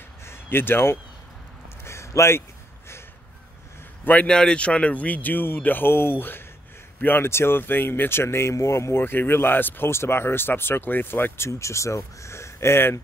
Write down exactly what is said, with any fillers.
You don't. Like, right now they're trying to redo the whole Breonna Taylor thing, mention her name more and more. Okay, realize posts about her stop circulating for like two weeks or so. And